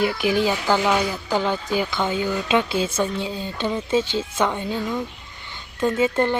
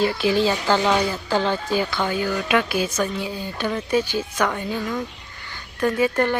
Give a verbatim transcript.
giờ kia là ta lo giờ ta lo chơi khỏi yêu đó kia sợ nhẹ đó là tết chỉ sợ nên nó tôi biết tôi là